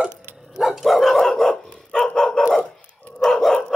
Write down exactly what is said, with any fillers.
(no speech)